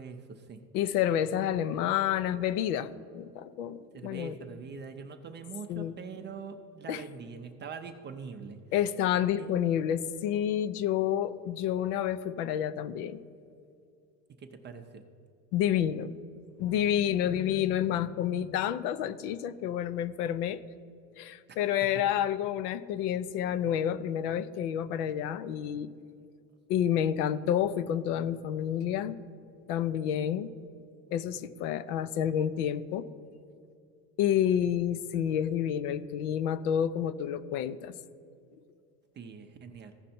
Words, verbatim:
Eso sí. Y cervezas alemanas, bebidas. Cerveza, bebida. Yo no tomé mucho, Sí. pero la vendían, estaba disponible. Estaban ¿Y, disponibles. Sí, yo, yo una vez fui para allá también. y qué te pareció? Divino, divino, divino. Es más, comí tantas salchichas que bueno, me enfermé, pero era algo, una experiencia nueva, primera vez que iba para allá y, y me encantó. Fui con toda mi familia también. Eso sí fue hace algún tiempo. Y sí, es divino el clima, todo como tú lo cuentas. Sí, es genial.